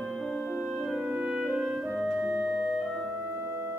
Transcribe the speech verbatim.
(no speech)